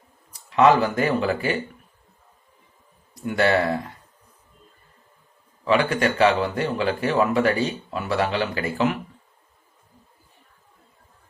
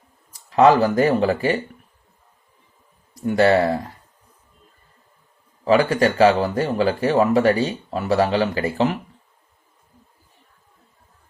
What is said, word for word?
Hall வந்து உங்களுக்கு இந்த வடக்கு தெற்காக வந்து உங்களுக்கு ஒன்பது அடி ஒன்பது அங்குலம் கிடைக்கும்.